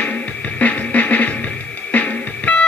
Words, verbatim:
(no speech)